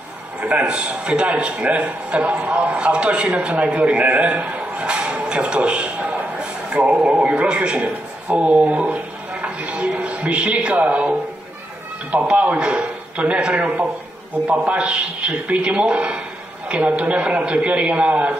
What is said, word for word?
Φετάνης. Φετάνης. Ναι. Αυτός είναι από τον Αγιώρη. Ναι, ναι. Και αυτός. Και ο, ο, ο μικρός ποιος είναι? Ο Μπισλίκα, ο, του Παπάου, τον έφερε ο, ο παπάς στο σπίτι μου και να τον έπαιρνε από το χέρι για να